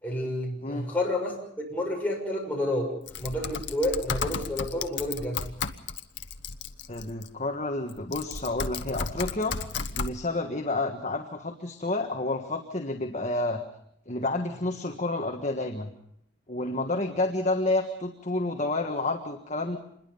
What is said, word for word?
القاره مثلا بتمر فيها ثلاث مدارات، مدار الاستواء ومدار السرطان ومدار الجدي. القاره اللي بص هقول لك هي افريقيا، لسبب ايه بقى؟ انت عارف خط استواء هو الخط اللي بيبقى اللي بيعدي في نص الكره الارضيه دايما، والمدار الجدي ده اللي هي خطوط طول ودوائر العرض والكلام